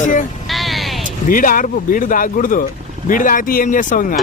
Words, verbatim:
బీడు ఆర్పు బీడు తాగకూడదు బీడు తాగితే ఏం చేస్తావు ఇంకా